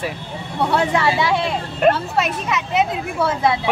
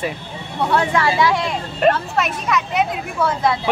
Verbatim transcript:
बहुत ज्यादा है, हम स्पाइसी खाते हैं फिर भी बहुत ज्यादा।